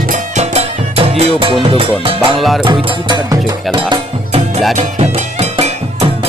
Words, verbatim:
প্রিয় বন্ধুগণ, বাংলার ঐতিহ্য খেলা লাঠি খেলা।